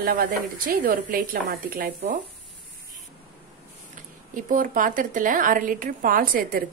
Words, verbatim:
நல்லா வதங்கிடுச்சு. இது ஒரு பிளேட்ல மாத்திக்கலாம். இப்போ இப்போ ஒரு பாத்திரத்துல அரை லிட்டர் பால் சேர்த்திருக்கேன்.